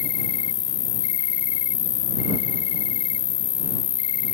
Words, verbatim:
(no speech)